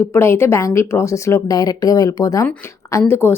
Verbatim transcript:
ఇప్పుడైతే బ్యాంగిల్ ప్రాసెస్లోకి డైరెక్ట్గా వెళ్ళిపోదాం. అందుకోసం